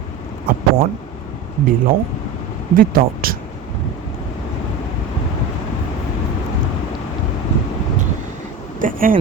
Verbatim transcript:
upon, below, without. The